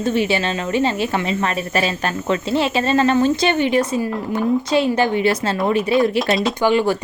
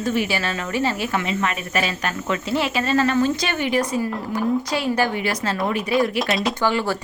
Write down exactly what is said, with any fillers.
ಒಂದು ವಿಡಿಯೋನ ನೋಡಿ ನನಗೆ ಕಮೆಂಟ್ ಮಾಡಿರ್ತಾರೆ ಅಂತ ಅಂದ್ಕೊಳ್ತೀನಿ. ಯಾಕೆಂದರೆ ನನ್ನ ಮುಂಚೆ ವೀಡಿಯೋಸಿನ ಮುಂಚೆಯಿಂದ ವೀಡಿಯೋಸ್ನ ನೋಡಿದರೆ ಇವ್ರಿಗೆ ಖಂಡಿತವಾಗ್ಲೂ ಗೊತ್ತು